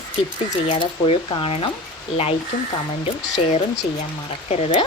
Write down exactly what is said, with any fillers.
Skip ചെയ്യാതെ full കാണണം. ലൈക്കും കമൻറ്റും ഷെയറും ചെയ്യാൻ മറക്കരുത്.